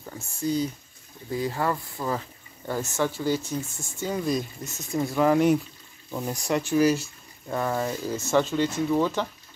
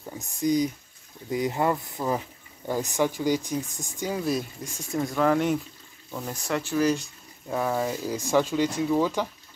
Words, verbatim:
You can see they have uh, a circulating system. The, the system is running on a, saturate, uh, a saturating water.